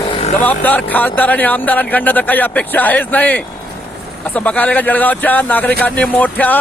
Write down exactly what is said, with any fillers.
जबाबदार खासदार आणि आमदारांकडनं तर काही अपेक्षा आहेच नाही असं बघायला जळगावच्या नागरिकांनी मोठ्या